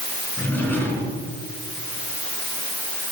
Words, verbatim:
(no speech)